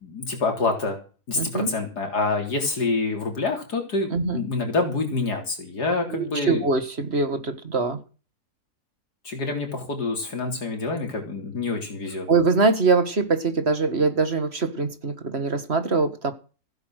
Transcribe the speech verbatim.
типа оплата Мгм. десятипроцентная, а если в рублях, то ты Мгм. м, иногда будет меняться. Я как бы, Ничего себе, вот это да. честно говоря, мне походу с финансовыми делами как бы не очень везет. Ой, вы знаете, я вообще ипотеки даже я даже вообще, в принципе, никогда не рассматривала, потому